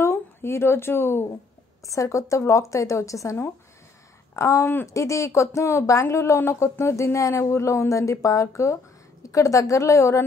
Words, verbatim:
ఈరోజు సరికొత్త వ్లాగ్తో అయితే వచ్చేసాను. ఇది కొత్త బెంగళూరులో ఉన్న కొత్తనూరు దిన్నె అనే ఊర్లో ఉందండి పార్క్. ఇక్కడ దగ్గరలో ఎవరైనా